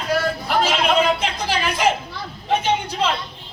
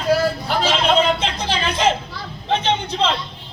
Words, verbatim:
আমি আমার একটা কথা আছে এটা মুন্সি ভাই